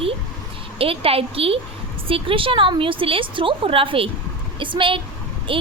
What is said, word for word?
एक टाइप की secretion of mucilage through roughage. इसमें एक